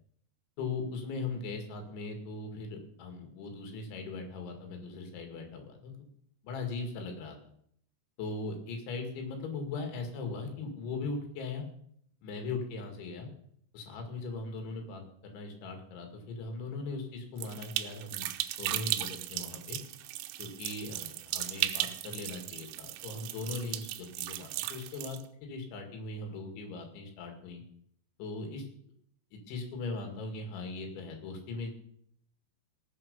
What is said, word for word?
तो उसमें हम गए साथ में, तो फिर हम वो दूसरी साइड बैठा हुआ था, मैं दूसरी साइड बैठा हुआ था, तो बड़ा अजीब-सा लग रहा था। तो एक साइड से मतलब हुआ ऐसा हुआ कि वो भी उठ के आया, मैं भी उठ के यहाँ से गया। तो साथ में जब हम दोनों ने बात करना स्टार्ट करा, तो फिर हम दोनों ने उस चीज़ को माना कि यार हम दोनों ही गलत थे वहाँ पे, क्योंकि अ, हमें बात कर लेना चाहिए था। तो हम दोनों ने उस गलती को माना। तो उसके बाद फिर स्टार्टिंग हुई, हम लोगों की बातें स्टार्ट हुई। तो इस इस चीज़ को मैं मानता हूँ कि हाँ, ये तो है दोस्ती में